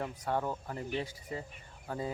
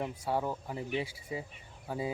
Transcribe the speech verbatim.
એકદમ સારો અને બેસ્ટ છે અને